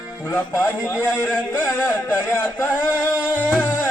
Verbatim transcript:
तुला पाहिली रंगळ तळ्यात